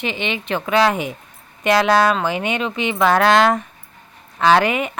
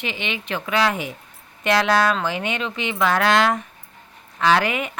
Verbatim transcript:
एक चक्र आहे, त्याला महिनेरूपी बारा आरे